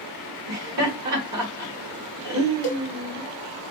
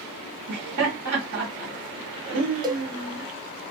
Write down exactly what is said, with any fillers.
(no speech)